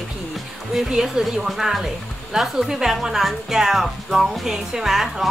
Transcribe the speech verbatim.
พี วี พี ก็คือจะอยู่ข้างหน้าเลยแล้วคือพี่แบงค์วันนั้นแกร้องเพลงใช่ไหม